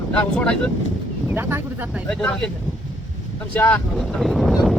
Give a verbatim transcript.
सोडायचं जात नाही कुठे जात नाही